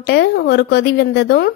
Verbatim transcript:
ஒரு கொதி வந்ததும்